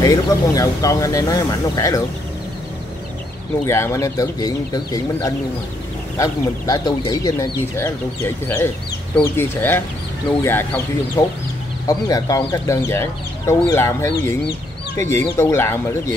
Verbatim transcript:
Thì lúc đó con gà con anh em nói mạnh nó khỏe được. Nuôi gà mà anh em tưởng chuyện tưởng chuyện bánh in nhưng mà đã, mình đã tu chỉ cho anh em chia sẻ là tu chỉ chia sẻ tôi chia sẻ nuôi gà không sử dụng thuốc, ốm gà con cách đơn giản. Tôi làm theo cái diện cái diện của tôi làm mà cái diện